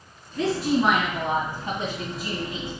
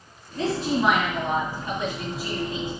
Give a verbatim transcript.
This G minor melodic, published in June eighteen